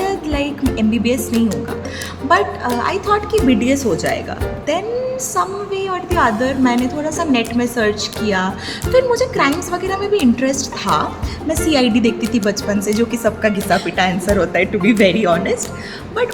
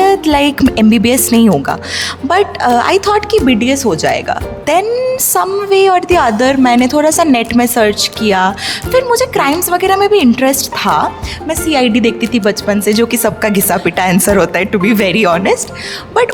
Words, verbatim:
Like M B B S नहीं होगा, but I thought कि बी डी एस हो जाएगा। देन सम वे और द अदर मैंने थोड़ा सा नेट में सर्च किया, फिर मुझे क्राइम्स वगैरह में भी इंटरेस्ट था। मैं सी आई डी देखती थी बचपन से, जो कि सबका घिसा पिटा आंसर होता है to be very honest. But